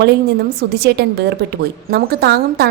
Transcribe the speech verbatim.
ിൽ നിന്നും സുധിച്ചേട്ടൻ വേർപെട്ടുപോയി. നമുക്ക് താങ്ങും